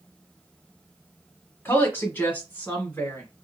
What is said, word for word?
Kulik suggests some variant.